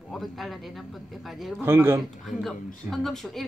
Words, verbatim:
오백 달러 내는 분 때까지 헌금, 헌금, 헌금쇼.